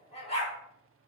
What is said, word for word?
(no speech)